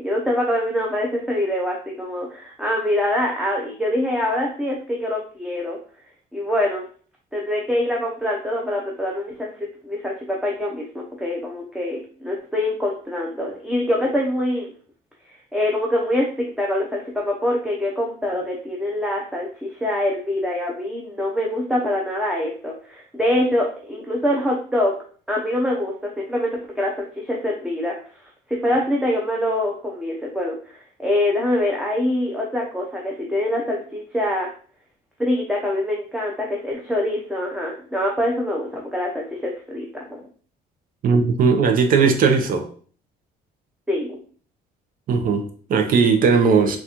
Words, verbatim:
Yo no sé para qué a mí no me aparece ese video así como, ah, mira, ah, y yo dije, ahora sí es que yo lo quiero. Y bueno, tendré que ir a comprar todo para prepararme mi, salchi, mi salchipapa yo mismo, porque como que no estoy encontrando. Y yo que soy muy, eh, como que muy estricta con la salchipapa, porque yo he comprado que tienen la salchicha hervida y a mí no me gusta para nada eso. De hecho, incluso el hot dog a mí no me gusta, simplemente porque la salchicha es hervida. Si fuera frita yo me lo comiese. Bueno, eh, déjame ver, hay otra cosa, que si tienen la salchicha frita, que a mí me encanta, que es el chorizo, ajá. No, por eso me gusta, porque la salchicha es frita. Uh-huh. ¿Allí tenéis chorizo? Sí. Uh-huh. Aquí tenemos